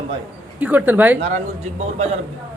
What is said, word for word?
কি করতেন ভাই? নারায়ণগঞ্জ জিগবাউর বাজার